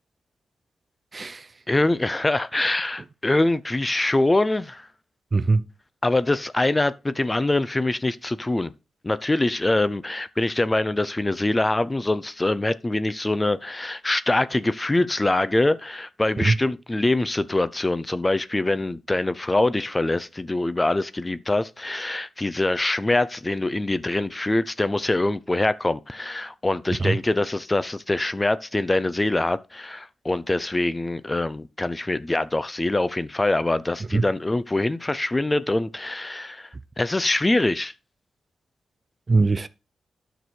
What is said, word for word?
Irg irgendwie schon, Mhm. aber das eine hat mit dem anderen für mich nichts zu tun. Natürlich ähm, bin ich der Meinung, dass wir eine Seele haben, sonst ähm, hätten wir nicht so eine starke Gefühlslage bei Mhm. bestimmten Lebenssituationen. Zum Beispiel, wenn deine Frau dich verlässt, die du über alles geliebt hast, dieser Schmerz, den du in dir drin fühlst, der muss ja irgendwo herkommen. Und ich Ja. denke, das ist, das ist der Schmerz, den deine Seele hat. Und deswegen ähm, kann ich mir, ja doch, Seele auf jeden Fall, aber dass die Mhm. dann irgendwo hin verschwindet und es ist schwierig. Inwief-